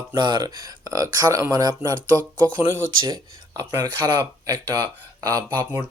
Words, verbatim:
আপনার আ খারা মানে আপনার ত্বক কখনোই হচ্ছে আপনার খারাপ একটা আ ভাবমূর্তি